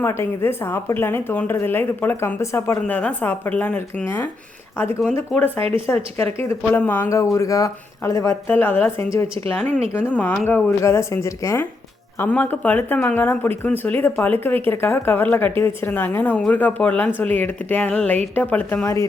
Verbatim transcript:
மாட்டேங்குது, சாப்பிடலானே தோன்றதில்லை. இது போல் கம்பு சாப்பாடு இருந்தால் தான் சாப்பிடலான்னு இருக்குங்க. அதுக்கு வந்து கூட சைடிஷாக வச்சுக்கிறதுக்கு இது போல் மாங்காய் ஊறுகாய் அல்லது வத்தல் அதெல்லாம் செஞ்சு வச்சுக்கலான்னு இன்றைக்கி வந்து மாங்காய் ஊறுகாய் தான் செஞ்சுருக்கேன். அம்மாவுக்கு பழுத்த மாங்காய்னா பிடிக்கும்னு சொல்லி இதை பழுக்க வைக்கிறதுக்காக கவரில் கட்டி வச்சுருந்தாங்க. நான் ஊறுகாய் போடலான்னு சொல்லி எடுத்துட்டேன். அதனால் லைட்டாக பழுத்த மாதிரி